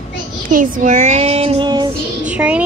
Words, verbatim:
He's wearing his training